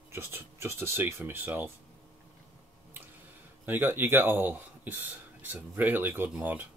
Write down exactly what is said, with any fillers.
just to, just to see for myself. And you get you get all it's it's a really good mod.